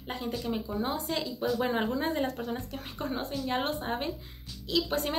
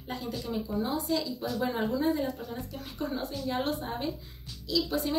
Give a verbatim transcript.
la gente que me conoce y pues bueno, algunas de las personas que me conocen ya lo saben y pues sí me